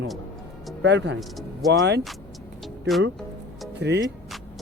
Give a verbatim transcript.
पैर उठाने, one two three